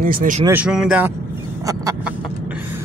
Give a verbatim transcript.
نیست نشونشون میدم